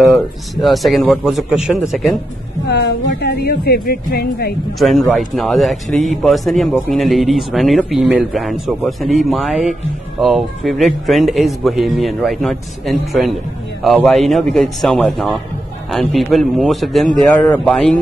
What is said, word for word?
Uh, uh, second, what was the question? The second? Uh, what are your favorite trend right now? Trend right now. Actually, personally, I'm working in a ladies brand, you know, female brand. So personally, my uh, favorite trend is Bohemian. Right now, it's in trend. Yeah. Uh, why? You know, because it's summer now, and people, most of them, they are buying